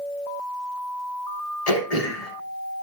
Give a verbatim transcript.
(no speech)